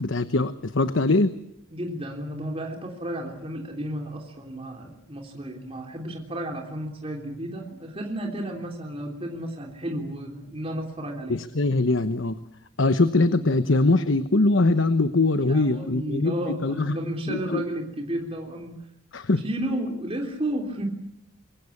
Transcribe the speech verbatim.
بتاعت يا اتفرجت عليه؟ جدا. انا ب- بحب اتفرج على الافلام القديمه اصلا، مع المصريه ما احبش اتفرج على الافلام المصريه الجديده غير نادرا، مثلا لو الفيلم مثلا حلو ان انا اتفرج عليه. يستاهل يعني اه. اه شفت الحته بتاعت يا محي كل واحد عنده قوه يا رهيبه محي ومين اه، بيطلعها. لما شال الراجل الكبير ده وقام شيله ولفه